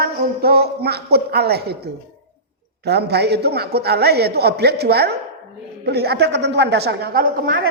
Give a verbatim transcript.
untuk maqud alaih itu. Dalam bait itu maqud alaih yaitu objek jual beli. Ada ketentuan dasarnya. Kalau kemarin